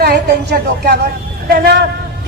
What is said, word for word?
आहे त्यांच्या डोक्यावर. त्यांना